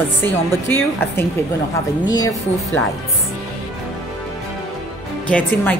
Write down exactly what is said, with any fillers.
See on the queue, I think we're going to have a near full flight. Getting my